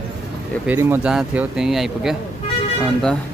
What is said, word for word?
फेरि म जहाँ थियो त्यहीँ आइपुगेँ अन्त